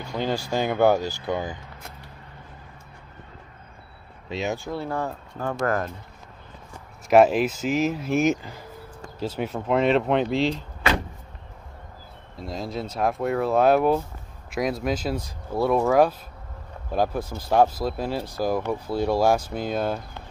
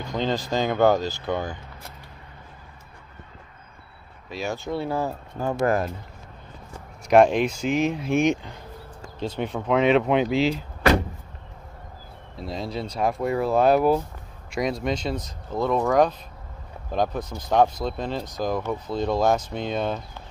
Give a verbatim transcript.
Cleanest thing about this car. But yeah, it's really not not bad. It's got A C, heat, gets me from point A to point B, and the engine's halfway reliable. Transmission's a little rough, but I put some stop slip in it, so hopefully it'll last me uh,